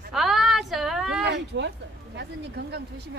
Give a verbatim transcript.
아, 저. 건강이 좋았어. 가수님 건강 조심하.